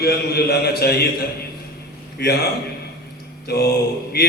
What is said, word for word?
मुझे लाना चाहिए था यहाँ, तो ये